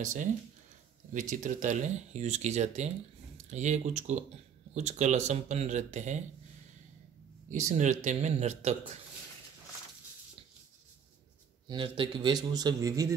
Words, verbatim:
से विचित्र ताले यूज की जाती हैं। ये कुछ को उच्च कला संपन्न नृत्य है। इस नृत्य में नर्तक नृत्य की वेशभूषा विविध